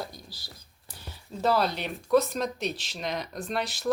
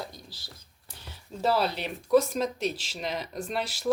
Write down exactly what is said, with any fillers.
інший. Далі, косметичне. Знайшла